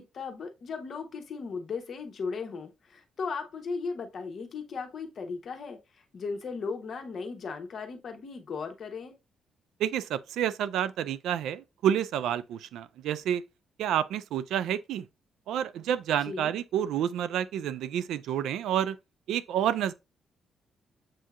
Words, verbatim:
तब जब लोग किसी मुद्दे से जुड़े हों। तो आप मुझे ये बताइए कि क्या कोई तरीका है जिनसे लोग ना नई जानकारी पर भी गौर करें? देखिए, सबसे असरदार तरीका है खुले सवाल पूछना, जैसे क्या आपने सोचा है कि। और जब जी। जानकारी को रोजमर्रा की जिंदगी से जोड़ें और एक और